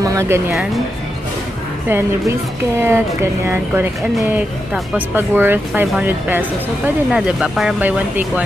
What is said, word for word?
Mga ganyan. Penny brisket, ganyan, connect-anek. Tapos pag worth five hundred pesos. So, pwede na, diba? Parang buy one, take one.